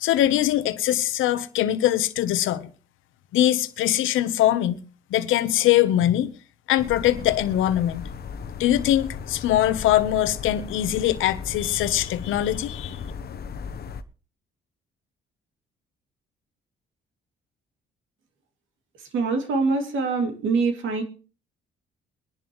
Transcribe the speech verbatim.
so reducing excess of chemicals to the soil. These precision farming that can save money and protect the environment. Do you think small farmers can easily access such technology? Small farmers um, may find